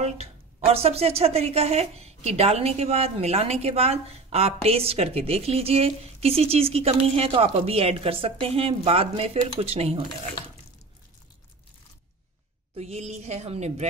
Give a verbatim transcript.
और सबसे अच्छा तरीका है कि डालने के बाद, मिलाने के बाद आप टेस्ट करके देख लीजिए। किसी चीज की कमी है तो आप अभी ऐड कर सकते हैं, बाद में फिर कुछ नहीं होने वाला। तो ये ली है हमने ब्रेड।